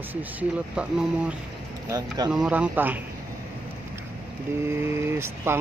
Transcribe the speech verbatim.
Posisi letak nomor Angka. nomor rangka di stang